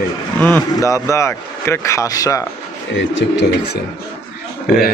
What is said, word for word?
দাদা খাসা এই চোখটা দেখছেন